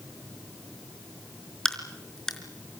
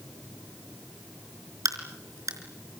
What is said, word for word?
(no speech)